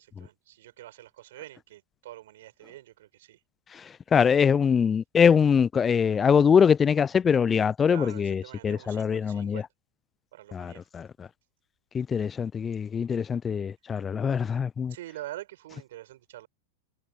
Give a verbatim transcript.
Si yo quiero hacer las cosas bien y que toda la humanidad esté bien, yo creo que sí. Claro, es un, es un eh, algo duro que tenés que hacer, pero obligatorio, claro, porque si querés salvar bien a la humanidad. Claro, claro, claro. Qué interesante, qué, qué interesante charla, la verdad. Muy... Sí, la verdad que fue una interesante charla.